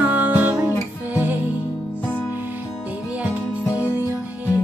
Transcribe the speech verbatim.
all over your face.